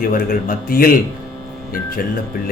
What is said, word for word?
இவர்கள் மத்தியில் என் செல்ல பிள்ளை